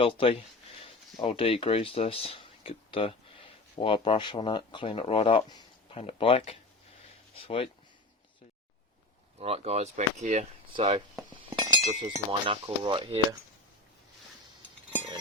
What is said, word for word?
healthy. I'll degrease this, get the wire brush on it, clean it right up, paint it black. Sweet. Alright guys, back here. So this is my knuckle right here.